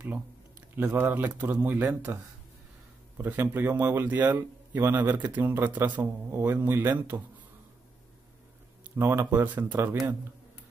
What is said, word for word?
les va a dar lecturas muy lentas. Por ejemplo, yo muevo el dial y van a ver que tiene un retraso o es muy lento. No van a poder centrar bien.